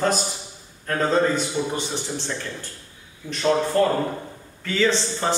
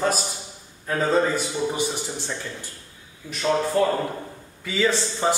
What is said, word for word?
first and other is photo system second. In short form, P S first